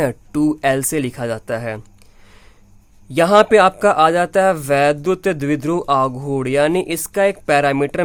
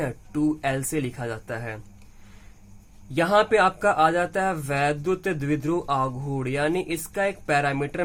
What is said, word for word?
To L से लिखा जाता है। यहाँ पे आपका आ जाता है वैद्युत द्विध्रुव आघूर्ण, यानी इसका एक पैरामीटर